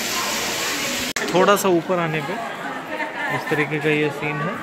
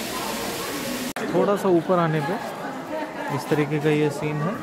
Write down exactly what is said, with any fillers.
थोड़ा सा ऊपर आने पे इस तरीके का ये सीन है।